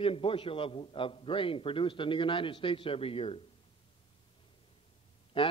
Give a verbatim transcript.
million bushel of, of grain produced in the United States every year.